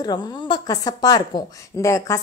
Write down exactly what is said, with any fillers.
ரொம்ப கசப்பாக இருக்கும். இந்த கச